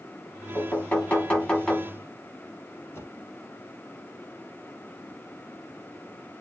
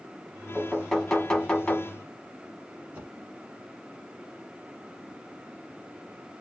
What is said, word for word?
(no speech)